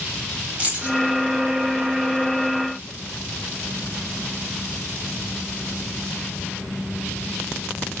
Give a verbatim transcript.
(no speech)